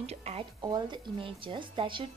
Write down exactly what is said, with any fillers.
to add all the images that should